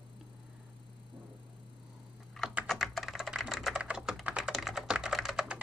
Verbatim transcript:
(no speech)